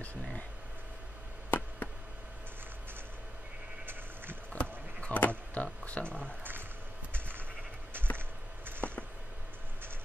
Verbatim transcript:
ですね。なんか変わった草が